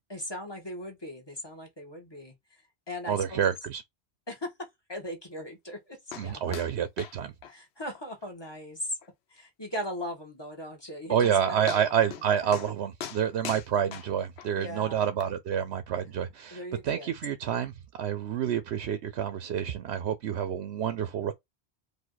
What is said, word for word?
They sound like they would be. They sound like they would be. And I Oh, they're suppose it's characters. Are they characters? Mm, Yeah. oh, yeah, yeah, big time. Oh, nice. You gotta love them though, don't you? You Oh, yeah, just I gotta love I I them. I I love 'em. They're they're my pride and joy. There is no Yeah, doubt about it, they are my pride and joy. very But thank you good. for your time. I really appreciate your conversation. I hope you have a wonderful